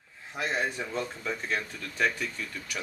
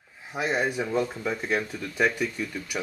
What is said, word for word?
Hi guys, and welcome back again to the Tactic YouTube channel.